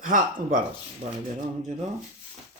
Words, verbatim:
હા ઉભારો ઉભારો જરો જરો